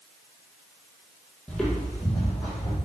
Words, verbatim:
(no speech)